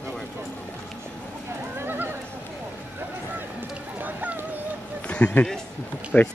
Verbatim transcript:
Давай попробуем. Есть?